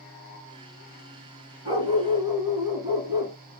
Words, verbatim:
(no speech)